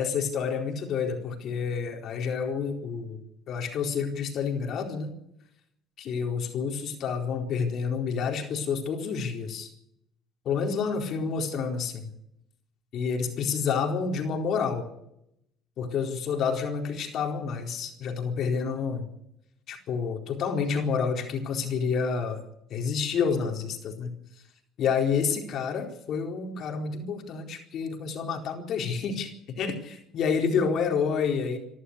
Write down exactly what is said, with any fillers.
Essa história é muito doida, porque aí já é o, o- eu acho que é o cerco de Stalingrado, né? Que os russos estavam perdendo milhares de pessoas todos os dias. Pelo menos lá no filme mostrando assim. E eles precisavam de uma moral, porque os soldados já não acreditavam mais, já estavam perdendo, tipo, totalmente a moral de que conseguiria resistir aos nazistas, né? E aí esse cara foi um cara muito importante, porque ele começou a matar muita gente. E aí ele virou um herói, aí